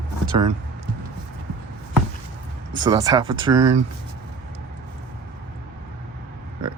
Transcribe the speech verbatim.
a turn. So that's half a turn. All right.